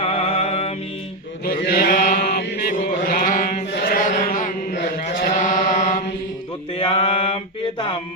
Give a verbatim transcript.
द्वितीयाम्पि बुद्धं शरणं गच्छामि द्वितीयाम्पि धम्मं